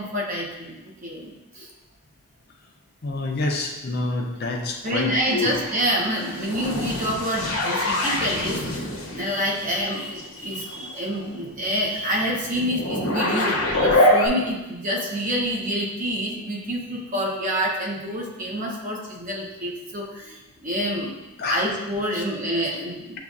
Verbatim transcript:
of what I think. Okay. Uh, yes, you know, that's When quite I just, true. uh, when you we talk about uh, city palace, uh, like um, is um, uh, I have seen it in video, but showing it just really reality is beautiful courtyards and those famous for seasonal treats. So, um, I for um, uh,